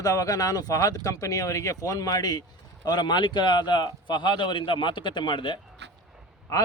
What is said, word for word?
ಆವಾಗ ನಾನು ಫಹಾದ್ ಕಂಪನಿಯವರಿಗೆ ಫೋನ್ ಮಾಡಿ ಅವರ ಮಾಲೀಕರಾದ ಫಹಾದ್ ಅವರಿಂದ ಮಾತುಕತೆ ಮಾಡಿದೆ.